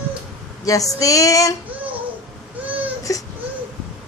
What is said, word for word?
Justin.